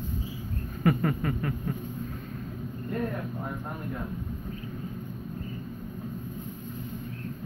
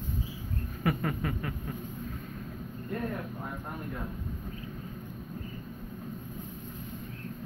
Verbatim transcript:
Yeah, I finally got him.